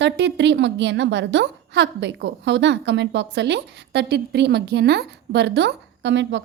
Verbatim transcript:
Thirty three ಮಗ್ಗಿಯನ್ನು ಬರೆದು ಹಾಕಬೇಕು. ಹೌದಾ? ಕಮೆಂಟ್ ಬಾಕ್ಸಲ್ಲಿ ತರ್ಟಿ ತ್ರೀ ಮಗ್ಗಿಯನ್ನು ಬರೆದು ಕಮೆಂಟ್ ಬಾಕ್ಸ್